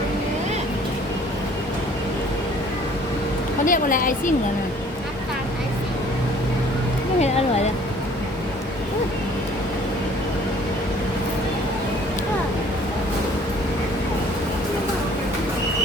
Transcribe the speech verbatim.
เขาเรียกว่าอะไรไอซิ่งเหรอนะน้ำตาลไอซิ่งไม่เห็นอร่อยเลย